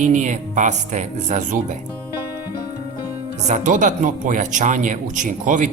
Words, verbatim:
Linije paste za zube. Za dodatno pojačanje učinkovitosti